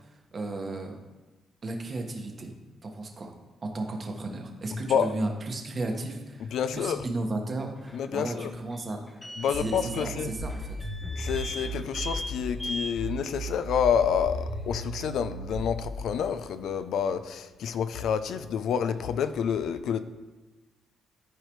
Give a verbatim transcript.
Euh, la créativité, t'en penses quoi en tant qu'entrepreneur? Est-ce que tu Bah, deviens plus créatif, bien plus sûr, innovateur? mais bien Voilà, tu sûr. commences à... Bah, je C'est, pense c'est que ça, c'est c'est ça en fait. c'est c'est quelque chose qui est, qui est nécessaire à- à- au succès d'un d'un entrepreneur, de, bah, qu'il soit créatif, de voir les problèmes que le, que le